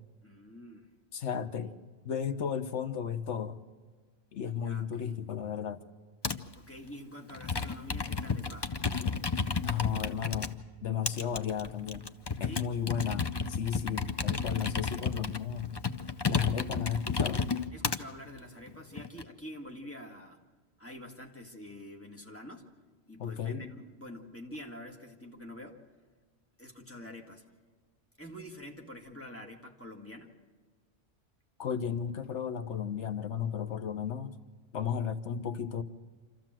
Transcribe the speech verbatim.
Mm. O sea, te ves todo el fondo, ves todo. Y es muy Ya, ok. turístico, la verdad. Ok, y en cuanto a gastronomía, ¿qué tal les va? No, hermano, demasiado variada también. Es ¿Sí? muy buena. Sí, sí, tal cual. No sé si por lo mismo las arepas las has escuchado. He escuchado hablar de las arepas. Sí, aquí, aquí en Bolivia hay bastantes eh, venezolanos y Ok. pues venden, bueno, vendían, la verdad es que hace tiempo que no veo. He escuchado de arepas. Es muy diferente, por ejemplo, a la arepa colombiana. Oye, nunca he probado la colombiana, hermano, pero por lo menos vamos a hablarte un poquito.